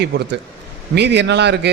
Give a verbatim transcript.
பொறுத்து மீதி என்னெல்லாம் இருக்குது